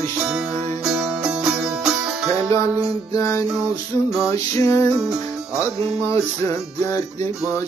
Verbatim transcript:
Helalinden olsun aşım, armasın dertli başım.